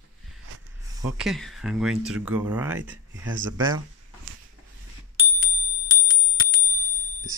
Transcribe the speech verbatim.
Okay, I'm going to go right. It has a bell.